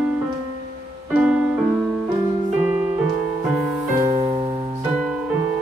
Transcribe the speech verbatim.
(no speech)